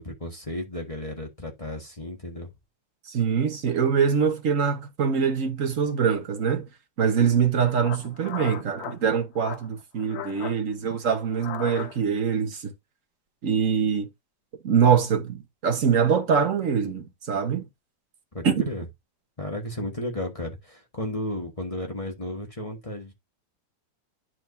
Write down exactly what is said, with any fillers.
preconceito da galera tratar assim, entendeu? Sim, sim. Eu mesmo eu fiquei na família de pessoas brancas, né? Mas eles me trataram super bem, cara. Me deram um quarto do filho deles, eu usava o mesmo banheiro que eles. E, nossa, assim, me adotaram mesmo, sabe? Pode crer. Caraca, isso é muito legal, cara. Quando, quando eu era mais novo, eu tinha vontade